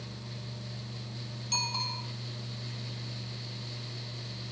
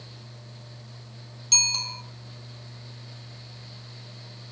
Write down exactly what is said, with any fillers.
(no speech)